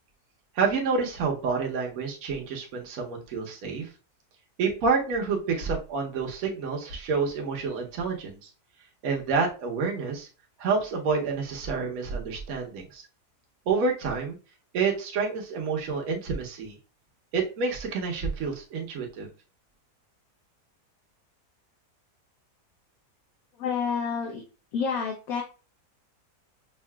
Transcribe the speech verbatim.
Have you noticed how body language changes when someone feels safe? A partner who picks up on those signals shows emotional intelligence, and that awareness helps avoid unnecessary misunderstandings. Over time, it strengthens emotional intimacy. It makes the connection feel intuitive. Well, y- yeah, that